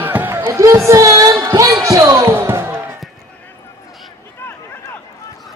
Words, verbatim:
Adusan Kencho.